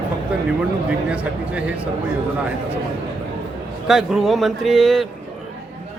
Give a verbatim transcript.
फक्त निवडणूक जिंकण्यासाठीचे हे सर्व योजना आहेत असं म्हणतात. काय गृहमंत्री